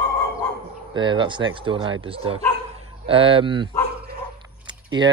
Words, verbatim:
There, that's next door neighbour's dog. Um, yeah.